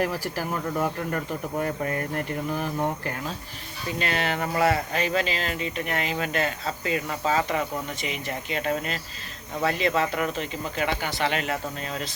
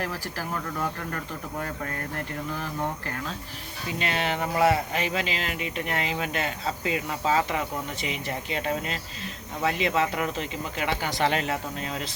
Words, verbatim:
വെച്ചിട്ട് അങ്ങോട്ട് ഡോക്ടറിൻ്റെ അടുത്തോട്ട് പോയപ്പോൾ എഴുന്നേറ്റിരുന്ന് നോക്കുകയാണ്. പിന്നെ നമ്മളെ ഇവന് വേണ്ടിയിട്ട് ഞാൻ ഇവൻ്റെ അപ്പിയിടുന്ന പാത്രമൊക്കെ ഒന്ന് ചേഞ്ച് ആക്കി കേട്ടോ. അവന് വലിയ പാത്രം എടുത്ത് വയ്ക്കുമ്പോൾ കിടക്കാൻ സ്ഥലമില്ലാത്തതുകൊണ്ട് ഞാൻ ഒരു